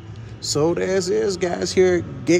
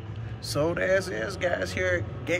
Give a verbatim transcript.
So that's it, guys. Here, get